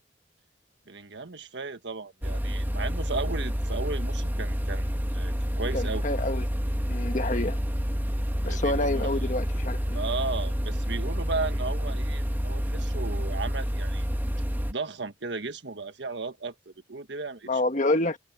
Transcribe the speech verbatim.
بلينجهام مش فايق طبعا يعني، مع انه في اول في اول الموسم كان كان كان كويس كان قوي. فايق قوي. مم، دي حقيقة. بس هو نايم بيقولوا قوي دلوقتي مش عارف ليه. اه بس بيقولوا بقى ان هو ايه، إن هو تحسه عمل يعني ضخم كده، جسمه بقى فيه عضلات اكتر، بتقولوا دي بقى ما هو بقتش. بيقول لك